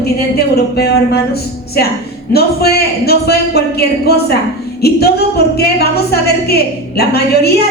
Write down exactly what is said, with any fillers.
continente europeo, hermanos. O sea, no fue, no fue cualquier cosa. ¿Y todo por qué? Vamos a ver que la mayoría